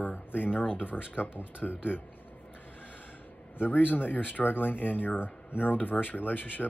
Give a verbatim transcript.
for the neurodiverse couple to do. The reason that you're struggling in your neurodiverse relationship